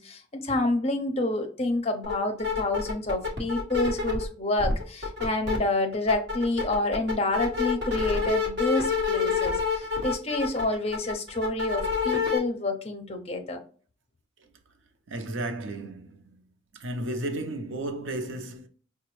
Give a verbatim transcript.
It's humbling to think about the thousands of people whose work and uh, directly or indirectly created these places. History is always a story of people working together. Exactly. And visiting both places